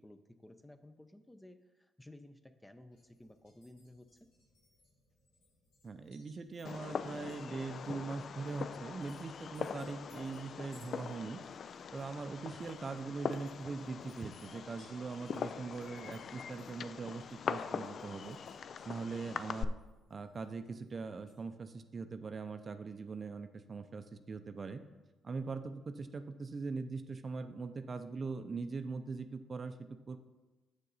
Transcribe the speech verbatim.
উপলব্ধি করেছেন এখন পর্যন্ত যে আসলে এই জিনিসটা কেন হচ্ছে কিংবা কতদিন ধরে হচ্ছে? হ্যাঁ, এই বিষয়টি আমার প্রায় দেড় দুই মাস ধরে হচ্ছে। নির্দিষ্ট কোনো তারিখ এই বিষয়ে ধরা হয়নি। তো আমার অফিসিয়াল কাজগুলো ইদানিং খুবই বৃদ্ধি পেয়েছে। যে কাজগুলো আমাকে ডিসেম্বরের একত্রিশ তারিখের মধ্যে অবশ্যই শেষ করে দিতে হবে। নাহলে আমার আ কাজে কিছুটা আ সমস্যার সৃষ্টি হতে পারে। আমার চাকরি জীবনে অনেকটা সমস্যার সৃষ্টি হতে পারে। আমি পারতপক্ষ চেষ্টা করতেছি যে নির্দিষ্ট সময়ের মধ্যে কাজগুলো নিজের মধ্যে যেটুক করার সেটুক কর